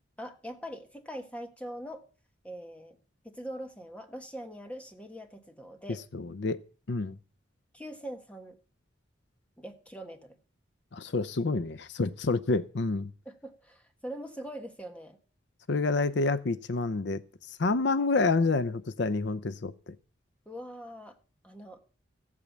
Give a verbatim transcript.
あ、やっぱり世界最長の、えー鉄道路線はロシアにあるシベリア鉄道で鉄道で、うん。きゅうせんさんびゃくキロメートル。あ、それすごいね。それ、それで、うん。それもすごいですよね。それが大体約いちまんで、さんまんぐらいあるんじゃないのひょっとしたら日本鉄道って。うわー、あの、